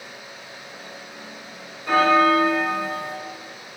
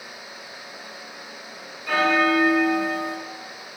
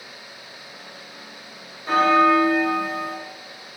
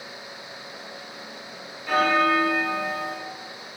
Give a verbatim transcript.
(no speech)